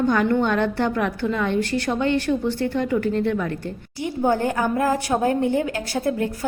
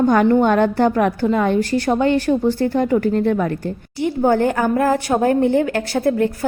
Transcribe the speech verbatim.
ভানু, আরাধ্যা, প্রার্থনা, আয়ুষী সবাই এসে উপস্থিত হয় টটিনিদের বাড়িতে। জিৎ বলে আমরা আজ সবাই মিলে একসাথে ব্রেকফাস্ট